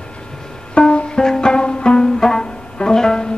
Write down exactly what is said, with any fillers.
(no speech)